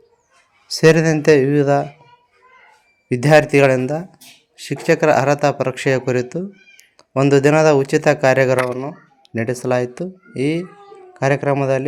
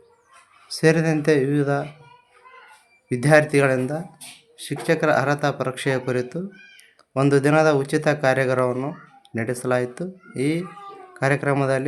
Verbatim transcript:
ಸೇರಿದಂತೆ ವಿವಿಧ ವಿದ್ಯಾರ್ಥಿಗಳಿಂದ ಶಿಕ್ಷಕರ ಅರ್ಹತಾ ಪರೀಕ್ಷೆಯ ಕುರಿತು ಒಂದು ದಿನದ ಉಚಿತ ಕಾರ್ಯಾಗಾರವನ್ನು ನಡೆಸಲಾಯಿತು. ಈ ಕಾರ್ಯಕ್ರಮದಲ್ಲಿ